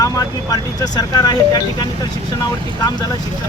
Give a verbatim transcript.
आम आदमी पार्टीचं सरकार आहे त्या ठिकाणी तर शिक्षणावरती काम झालं, शिक्षण